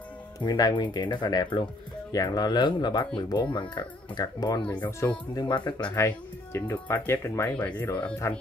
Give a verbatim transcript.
nguyên đai nguyên kiện rất là đẹp luôn. Dàn loa lớn, loa bass mười bốn bằng carbon viền cao su, tiếng bass rất là hay, chỉnh được bass chép trên máy và cái độ âm thanh